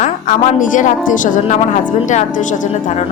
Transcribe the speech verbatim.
আমার নিজের আত্মীয় স্বজন না আমার হাজবেন্ডের আত্মীয় স্বজনের ধারণা